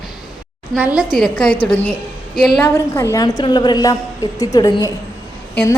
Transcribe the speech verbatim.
നല്ല തിരക്കായി തുടങ്ങി. എല്ലാവരും കല്യാണത്തിനുള്ളവരെല്ലാം എത്തിത്തുടങ്ങി. എന്നാൽ